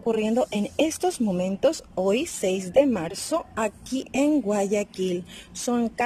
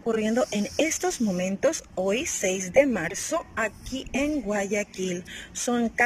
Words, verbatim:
ocurriendo en estos momentos, hoy seis de marzo, aquí en Guayaquil. Son